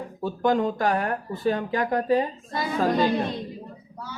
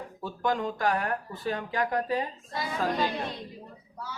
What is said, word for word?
उत्पन्न होता है उसे हम क्या कहते हैं? संदेह।